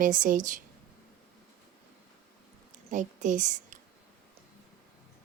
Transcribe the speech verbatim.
message like this.